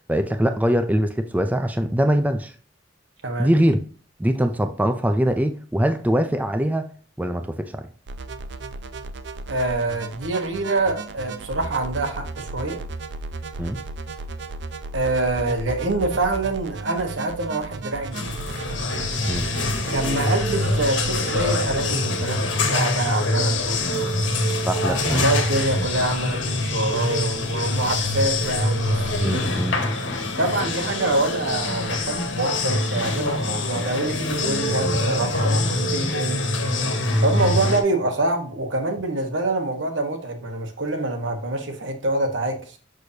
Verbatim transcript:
فقلت لك لا غير، البس لبس واسع عشان ده ما يبانش. دي تمام. غيره. دي تصنفها غيره ايه، وهل توافق عليها ولا ما توافقش عليها؟ آه دي غيرة، آه بصراحة عندها حق شوية. مم. آه لأن فعلا أنا ساعات أنا واحد دراعي مم. لما ألبس ست دقايق ثلاثين صح. لا. الدنيا كلها عمالة تمشي ورايا ومعاكسات بقى. مم. مم. طبعا دي حاجة ولا واحدة مش هيعجبها الموضوع ده، ولا تيجي تقول لي ده بصراحة فالموضوع ده بيبقى صعب. وكمان بالنسبة لي أنا الموضوع ده متعب، ما أنا مش كل ما أنا ابقى ماشي في حتة وأقعد أتعاكس.